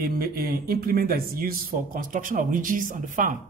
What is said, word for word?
a, a implement that is used for construction of ridges on the farm.